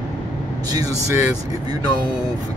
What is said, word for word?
Jesus says, if you don't